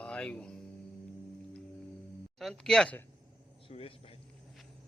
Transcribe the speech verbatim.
આવ્યું સંત ક્યાં છે? સુરેશભાઈ